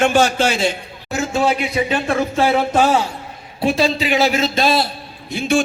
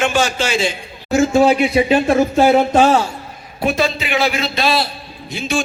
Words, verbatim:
ಆರಂಭ ಆಗ್ತಾ ಇದೆ. ವಿರುದ್ಧವಾಗಿ ಷಡ್ಯಂತ್ರ ರೂಪಿಸ್ತಾ ಇರುವಂತಹ ಕುತಂತ್ರಿಗಳ ವಿರುದ್ಧ ಹಿಂದೂ